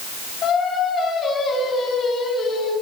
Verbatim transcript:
(no speech)